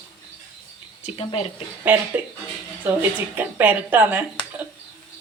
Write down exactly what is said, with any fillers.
Chicken പെരട്ട് പെരട്ട് sorry chicken പെരട്ടാണ്.